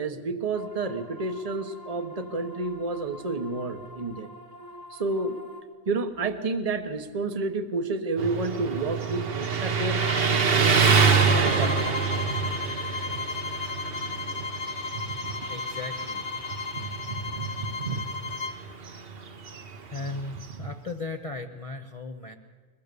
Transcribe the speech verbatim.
Yes, because the reputations of the country was also involved in that. So, you know, I think that responsibility pushes everyone to work with extra care and confidence. Exactly. And after that, I admire how man